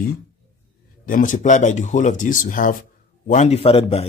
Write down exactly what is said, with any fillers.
Then multiply by the whole of this, we have one divided by